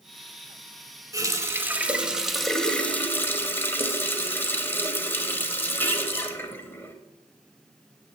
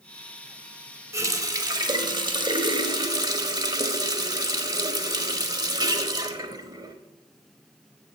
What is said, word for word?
(no speech)